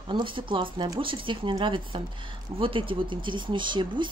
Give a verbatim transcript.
Оно все классное. Больше всех мне нравятся вот эти вот интереснющие бусины.